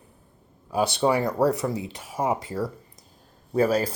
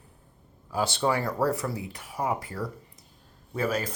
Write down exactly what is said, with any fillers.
Uh, so going right from the top here, we have a